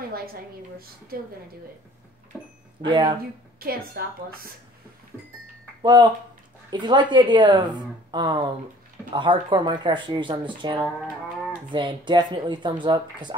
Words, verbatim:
likes, I mean, we're still gonna do it. Yeah. I mean, you can't stop us. Well, if you like the idea of um, a hardcore Minecraft series on this channel, then definitely thumbs up, because